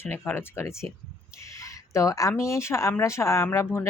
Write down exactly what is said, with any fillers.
খরচ করেছি। তো আমি আমরা আমরা বোনরা